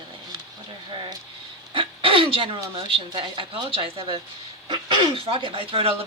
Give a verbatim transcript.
What are her general emotions? I, I apologize. I have a frog in my throat all of